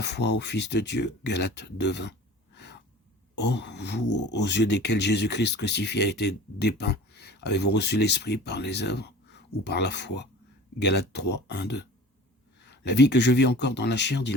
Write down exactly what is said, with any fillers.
foi au Fils de Dieu, Galates deux vingt. Oh, vous, aux yeux desquels Jésus-Christ crucifié a été dépeint, avez-vous reçu l'Esprit par les œuvres ou par la foi? Galates trois un deux. La vie que je vis encore dans la chair, dit